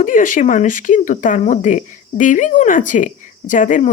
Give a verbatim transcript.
যদিও সে মানুষ, কিন্তু তার মধ্যে দেবী গুণ আছে, যাদের